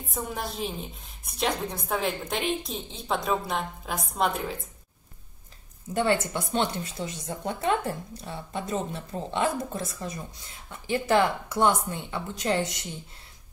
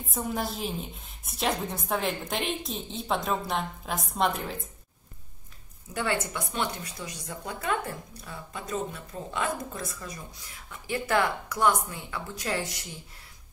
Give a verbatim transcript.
умножения. Сейчас будем вставлять батарейки и подробно рассматривать. Давайте посмотрим, что же за плакаты. Подробно про азбуку расскажу. Это классный обучающий